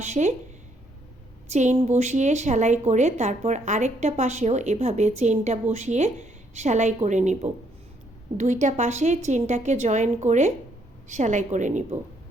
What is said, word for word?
পাশে চেইন বসিয়ে সেলাই করে তারপর আরেকটা পাশেও এভাবে চেইনটা বসিয়ে সেলাই করে নিব। দুইটা পাশে চেইনটাকে জয়েন করে সেলাই করে নিব।